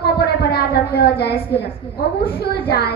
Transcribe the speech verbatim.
কবরে পরে আযাব দেওয়া জায়েজ কিনা? অবশ্যই জায়েজ।